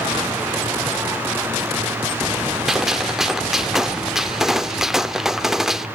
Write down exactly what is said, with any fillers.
(no speech)